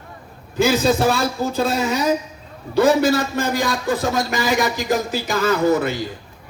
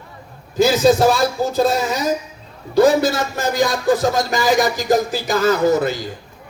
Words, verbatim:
फिर से सवाल पूछ रहे हैं, दो मिनट में भी आपको समझ में आएगा कि गलती कहां हो रही है।